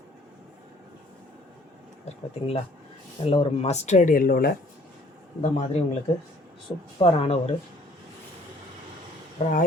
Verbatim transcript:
பார்த்தீங்களா, நல்ல ஒரு மஸ்டர்ட் எல்லோவில் இந்த மாதிரி உங்களுக்கு சூப்பரான ஒரு ராயல்